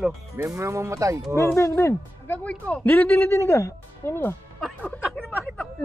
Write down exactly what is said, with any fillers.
May mo mamatay. Oh. Bin, bin, bin. Ang gagawin ko. Dinig, dinig, dinig ka. Dinig ka. Ay, bakit ako?